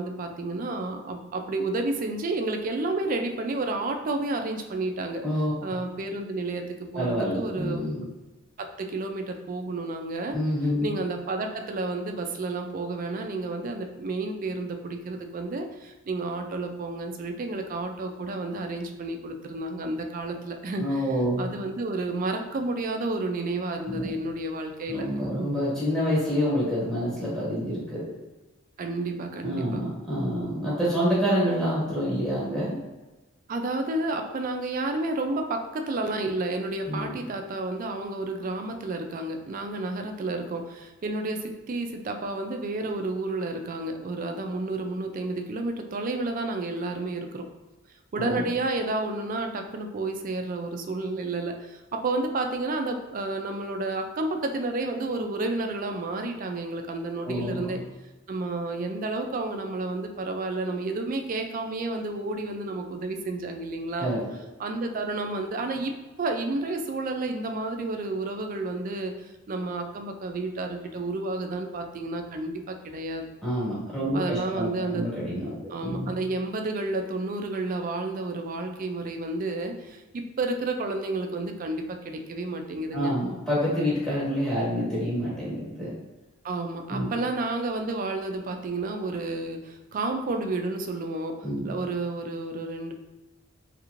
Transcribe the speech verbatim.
வந்து பார்த்தீங்கன்னா, அப் அப்படி உதவி செஞ்சு எங்களுக்கு எல்லாமே ரெடி பண்ணி ஒரு ஆட்டோவே அரேஞ்ச் பண்ணிட்டாங்க. ஓ! அ பேருந்து நிலையத்துக்கு போறதுக்கு பரவால்ல. ஒரு ம். பத்து கிலோமீட்டர் போகணும் நாங்க. ம்ஹ்ம். நீங்க அந்த பதட்டத்துல வந்து பஸ்லலாம் போக வேணாம். நீங்க வந்து அந்த மெயின் பேருந்த பிடிக்கிறதுக்கு வந்து நீங்க ஆட்டோல போங்கன்னு சொல்லிட்டு எங்களுக்கு ஆட்டோ கூட வந்து அரேஞ்ச் பண்ணி குடுத்துருந்தாங்க அந்த காலத்துல. ஓ! அது வந்து ஒரு மறக்க முடியாத ஒரு நினைவா இருந்தது என்னுடைய வாழ்க்கையில. ரொம்ப, ரொம்ப சின்ன வயசுலயே உங்களுக்கு அது மனசுல பதிஞ்சிருக்கு. கண்டிப்பா, ஆ, கண்டிப்பா. ஆ. மத்த சொந்தக்காரங்கலாம் மாத்திரம் இல்லையா அங்க? அதாவது அப்ப நாங்க யாருமே ரொம்ப பக்கத்துலலாம் இல்ல. என்னுடைய ம். பாட்டி, தாத்தா வந்து அவங்க ஒரு கிராமத்துல இருக்காங்க. நாங்க நகரத்துல இருக்கோம். என்னுடைய சித்தி, சித்தப்பா வந்து வேற ஒரு ஊர்ல இருக்காங்க. ஒரு அதான் முந்நூறு, முந்நூற்று ஐம்பது கிலோமீட்டர் தொலைவுல தான் நாங்க எல்லாருமே இருக்கிறோம். ஓ! உடனடியா ஏதா ஒண்ணுன்னா டக்குனு போய் சேர்ற ஒரு சூழ்நிலைல. அப்ப வந்து பார்த்தீங்கன்னா, அந்த அ நம்மளோட அக்கம் பக்கத்தினரே வந்து ஒரு உறவினர்களா மாறிட்டாங்க எங்களுக்கு அந்த ஓ! நொடியிலிருந்தே. நம்ம எந்த அளவுக்கு அவங்க நம்மள வந்து பரவால்ல, நம்ம எதுவுமே கேட்காமயே வந்து ஓடி வந்து நமக்கு உதவி செஞ்சாங்க இல்லைங்களா? கரெக்ட். அந்த தருணம் வந்து ஆனா இப்ப இன்றைய சூழல்ல இந்த மாதிரி ஒரு உறவுகள் வந்து நம்ம அக்கம் பக்கம் வீட்டார்கிட்ட உருவாகுதான்னு பார்த்தீங்கன்னா, கண்டிப்பா கிடையாது. ஆமா. ரொம்ப அதெல்லாம் கஷ்டம். வந்து அந்த ரொம்ப கடினம் அது. ஆமா. ம். அந்த எண்பதுகள்ல தொண்ணூறுகள்ல வாழ்ந்த ஒரு வாழ்க்கை முறை வந்து, இப்ப இருக்கிற குழந்தைங்களுக்கு வந்து கண்டிப்பா கிடைக்கவே மாட்டேங்குதுங்க. ஆமா. பக்கத்து வீட்டுக்காரங்களையும் யாருன்னு தெரிய மாட்டேங்குது. ஆமா. ம். அப்பல்லாம் நாங்க வந்து வாழ்ந்தது பார்த்தீங்கன்னா, ஒரு காம்பவுண்ட் வீடுன்னு சொல்லுவோம். ம். ஒரு ஒரு ஒரு ரெண்டு